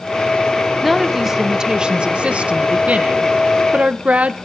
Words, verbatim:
None of these limitations exist in the beginning, but are gradually